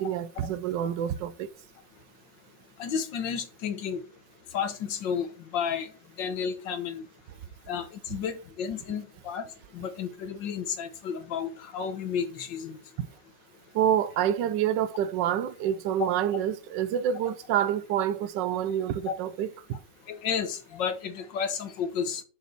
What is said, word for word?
accessible on those topics. I just finished thinking Fast and Slow by Daniel Kahneman. Uh, it's a bit dense in parts, but incredibly insightful about how we make decisions. Oh, I have heard of that one. It's on my list. Is it a good starting point for someone new to the topic? It is, but it requires some focus.